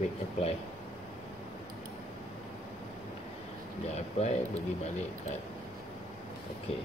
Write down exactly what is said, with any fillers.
klik apply. Dia apply, bagi balik kad. Okey.